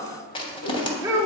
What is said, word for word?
Two.